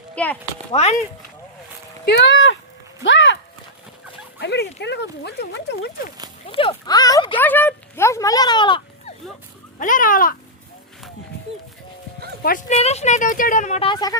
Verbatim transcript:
Okay, one, two, go. I mean, it's ten seconds. One, two, one, two, one, two, one, two. Ah, Josh out. Josh, Malayala. Malayala. First direction I do it. Second